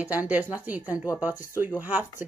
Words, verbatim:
and there's nothing you can do about it. So you have to